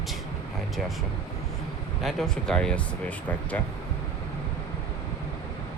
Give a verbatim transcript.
নাইটে আসো, নাইটে অবশ্য গাড়ি আছে বেশ কয়েকটা।